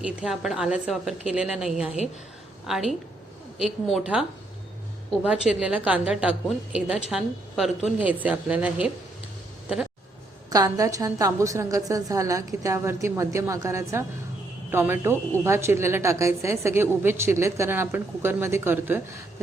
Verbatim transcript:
इथे आपण आल्याचा वापर केलेला नाही आहे आणि एक मोठा उभा चिरलेला कांदा टाकून एकदा छान परतून घ्यायचे आपल्याला हे। तर कांदा छान तांबूस रंगाचा झाला की त्यावरती मध्यम आकाराचा टोमॅटो उभा चिरलेला टाकायचा आहे। सगळे उभेच चिरलेत कारण आपण कुकर मध्ये करतोय।